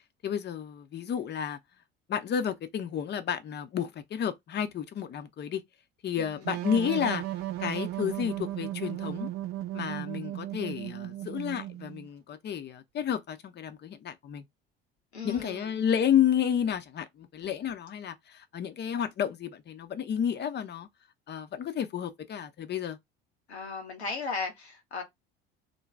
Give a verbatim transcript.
Thế bây giờ ví dụ là bạn rơi vào cái tình huống là bạn, ờ, buộc phải kết hợp hai thứ trong một đám cưới đi, thì, ờ, bạn nghĩ là cái thứ gì thuộc về truyền thống mà mình có thể, ờ, giữ lại và mình có thể, ờ, kết hợp vào trong cái đám cưới hiện đại của mình? Những cái, ơ, Ừm. lễ nghi nào chẳng hạn, một cái lễ nào đó hay là, ờ, những cái hoạt động gì bạn thấy nó vẫn ý nghĩa và nó, ờ, vẫn có thể phù hợp với cả thời bây giờ? Ờ, mình thấy là, ờ